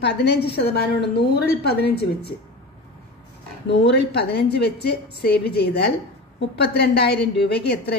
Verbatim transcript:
പതിനഞ്ച് ശതമാനമാണ്, നൂറിൽ പതിനഞ്ച് വെച്ച് നൂറിൽ പതിനഞ്ച് വെച്ച് സേവ് ചെയ്താൽ മുപ്പത്തിരണ്ടായിരം രൂപയ്ക്ക് എത്ര